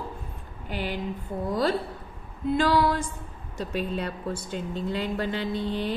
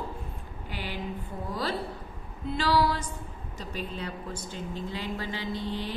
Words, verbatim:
N for nose. तो पहले आपको स्टैंडिंग लाइन बनानी है.